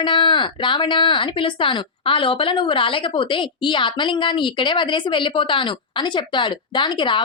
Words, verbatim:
రావణ అని పిలుస్తాను. ఆ లోపల నువ్వు రాలేకపోతే ఈ ఆత్మలింగాన్ని ఇక్కడే వదిలేసి వెళ్ళిపోతాను అని చెప్తాడు. దానికి రావణ